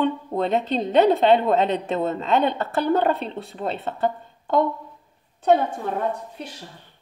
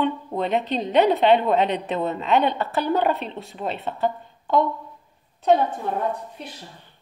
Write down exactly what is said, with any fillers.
ولكن لا نفعله على الدوام، على الأقل مرة في الأسبوع فقط أو ثلاث مرات في الشهر.